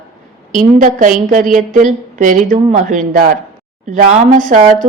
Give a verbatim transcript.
இந்த கைங்கரியத்தில் பெரிதும் மகிழ்ந்தார். ராமசாது